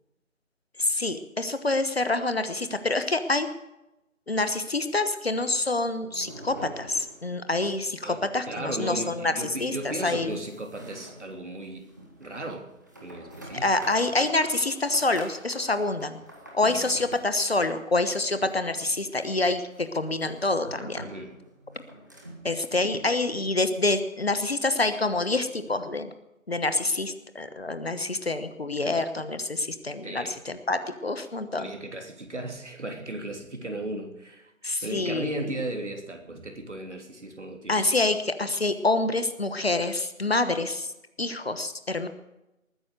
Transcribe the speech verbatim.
Sí, eso puede ser rasgo narcisista, pero es que hay narcisistas que no son psicópatas. Mm, Hay psicópatas que no, Claro, no son y yo, pi- yo narcisistas. pienso que los Hay, psicópatas es algo muy raro en específico. ah, hay, hay narcisistas solos, esos abundan. O hay Ujú, sociópatas solo, o hay sociópata narcisista, y hay que combinan todo también. ujú. Este, hay, hay, y de, de narcisistas hay como diez tipos de, de narcisista, eh, narcisista encubierto, narcisista, Ok. narcisista empático, uf, un montón. Habría que clasificarse para que lo clasifiquen a uno. Pero en carne y identidad Sí, debería estar, pues, qué tipo de narcisismo uno tiene. así hay, que- así hay hombres, mujeres, madres, hijos, hermanos.